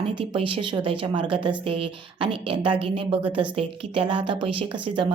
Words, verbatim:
आणि ती पैसे शोधायच्या मार्गात असते आणि दागिने बघत असते की त्याला आता पैसे कसे जमा